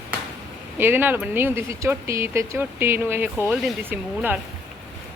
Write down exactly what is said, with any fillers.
ਇਹਦੇ ਨਾਲ ਬੰਨੀ ਹੁੰਦੀ ਸੀ ਝੋਟੀ, ਤੇ ਝੋਟੀ ਨੂੰ ਇਹ ਖੋਲ ਦਿੰਦੀ ਸੀ ਮੂੰਹ ਨਾਲ,